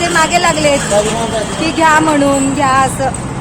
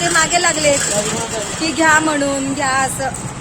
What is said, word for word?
ते मागे लागलेत की घ्या म्हणून घ्या असं.